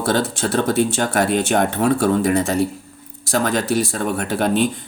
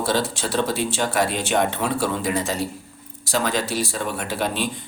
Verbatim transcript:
करत छत्रपतींच्या कार्याची आठवण करून देण्यात आली. समाजातील सर्व घटकांनी